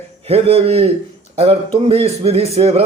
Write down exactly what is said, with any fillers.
हे देवी, अगर तुम भी इस विधि से व्रत